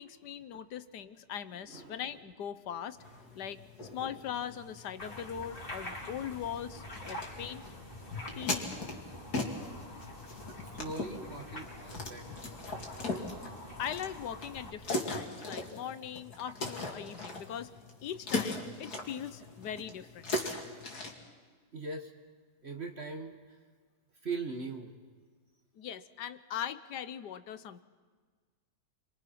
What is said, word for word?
Makes me notice things I miss when I go fast, like small flowers on the side of the road or old walls with faint peeling. Slowly walking at that. I like walking at different times, like morning, afternoon, or evening, because each time it feels very different. Yes, every time feel new. Yes, and I carry water some